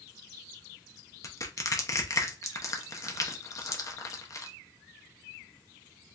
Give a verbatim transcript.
(no speech)